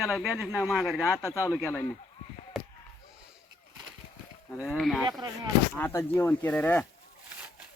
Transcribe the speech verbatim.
केला बॅलेन्स नाही महागारी आता चालू केलाय मी. अरे आता जेवण केलं रे.